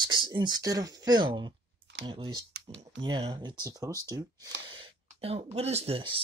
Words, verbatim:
instead of film. At least, yeah, it's supposed to. Now, what is this?